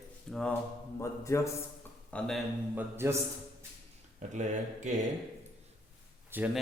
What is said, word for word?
મધ્યસ્થ અને મધ્યસ્થ એટલે કે જેને